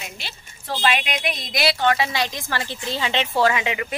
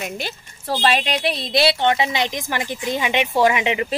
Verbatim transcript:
అండి. సో బయట అయితే ఇదే కాటన్ నైటీస్ మనకి three hundred four hundred rupees